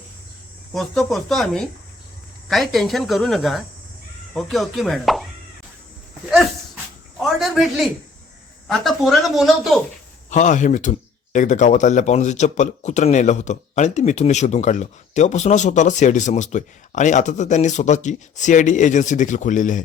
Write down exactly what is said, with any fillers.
पोचतो पोचतो आम्ही, काही टेन्शन करू नका. Okay okay madam. Yes, order भेटली. आता पोराला बोलवतो. हा आहे मिथून. एकदा गावात आलेल्या पाहुण्याचं चप्पल कुत्र्याने नेलं होतं आणि ते मिथूनने शोधून काढलं. तेव्हापासून स्वतःला सीआयडी समजतोय आणि आता तर त्यांनी स्वतःची सीआयडी एजन्सी देखील खोललेली आहे.